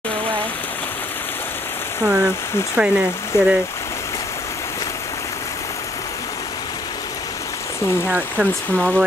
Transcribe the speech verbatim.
away. Oh, I'm trying to get a seeing how it comes from all the way.